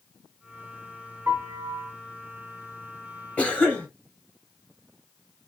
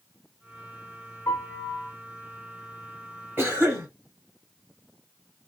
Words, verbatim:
(no speech)